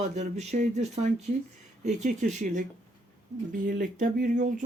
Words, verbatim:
Bir şeydir sanki iki kişilik birlikte bir yolculuk.